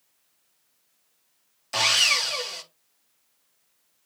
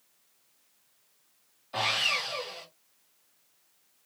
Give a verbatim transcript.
(no speech)